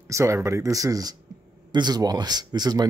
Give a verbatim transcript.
So everybody, this is this is Wallace. This is my